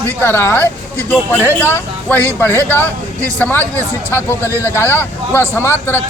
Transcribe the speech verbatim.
भी कह रहा है कि जो पढ़ेगा वही बढ़ेगा। जिस समाज ने शिक्षा को गले लगाया वह समाज तरक्की